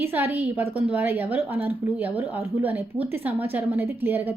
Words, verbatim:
ఈసారి ఈ పథకం ద్వారా ఎవరు అనర్హులు ఎవరు అర్హులు అనే పూర్తి సమాచారం అనేది క్లియర్గా